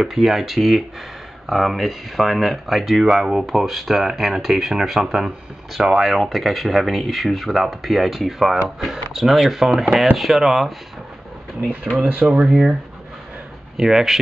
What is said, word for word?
P I T. Um, if you find that I do, I will post uh, annotation or something. So I don't think I should have any issues without the P I T file. So now that your phone has shut off, let me throw this over here. You're actually